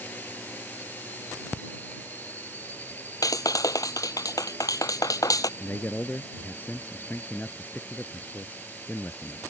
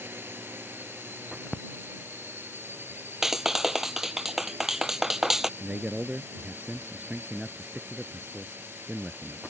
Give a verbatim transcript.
When they get older, they have sense and strength enough to stick to the principles when left enough.